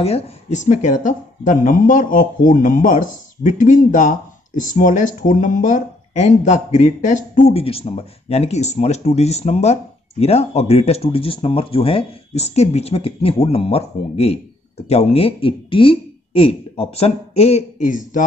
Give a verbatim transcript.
गया, इसमें कह रहा था the number of whole numbers between the smallest whole number and the greatest two digits number, यानी कि स्मॉलेस्ट टू डिजिट्स नंबर हीरा और ग्रेटेस्ट टू डिजिट्स नंबर जो है इसके बीच में कितने होल नंबर होंगे, तो क्या होंगे अट्ठासी। Option A is the